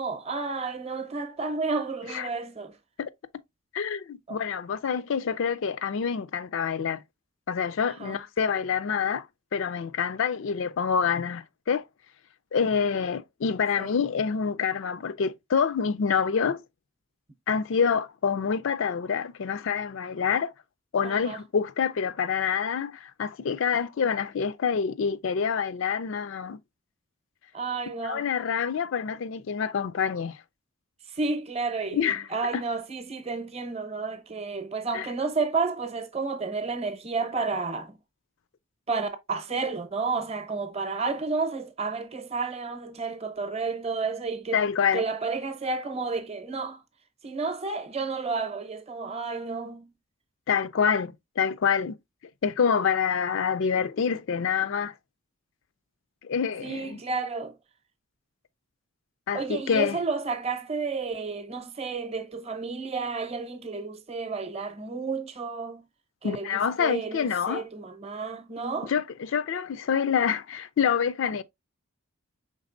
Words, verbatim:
Ay, no, está, está muy aburrido eso. Bueno, vos sabés que yo creo que a mí me encanta bailar. O sea, yo no Ajá. sé bailar nada, pero me encanta y, y le pongo ganas, ¿viste? Eh, y para mí es un karma, porque todos mis novios han sido o muy patadura, que no saben bailar, o no les Ajá. gusta, pero para nada. Así que cada vez que iba a una fiesta y, y quería bailar, no, Ay, me daba no. una rabia porque no tenía quien me acompañe. Sí, claro, y, ay, no, sí, sí, te entiendo, ¿no? De que, pues, aunque no sepas, pues es como tener la energía para, para hacerlo, ¿no? O sea, como para, ay, pues vamos a, a ver qué sale, vamos a echar el cotorreo y todo eso, y que, Tal que cual. la pareja sea como de que, no, si no sé, yo no lo hago, y es como, ay, no. Tal cual, tal cual. Es como para divertirse, nada más. Sí, Eh, claro. Oye, así ¿y ese que, lo sacaste de, no sé, de tu familia? ¿Hay alguien que le guste bailar mucho? Que le bueno, vos sabés guste, que no sé, no. tu mamá, ¿no? Yo, yo creo que soy la, la oveja negra.